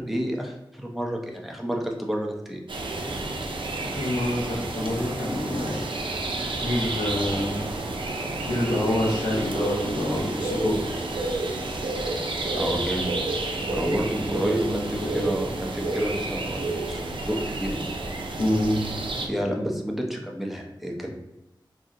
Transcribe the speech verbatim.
إيه آخر مرة ك يعني آخر مرة كلت برّه كلت إيه؟ آخر مرة كلت برّه كان في اللي هو الشام ده اللي هو الفسيخ. آه جامد. وبرضه من قريب كلت فطيرة كلت فطيرة بصراحة دُقت فيها. إمم. يعلم بس ما قدرتش أكمّلها، هي كانت